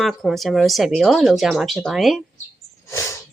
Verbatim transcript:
ခွန်ဆရာမတို့ဆက်ပြီးတော့လောက်ကြမှာဖြစ်ပါတယ်